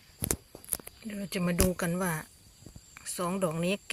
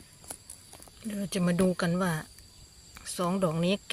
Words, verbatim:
เราจะมาดูกันว่าสองดอกนี้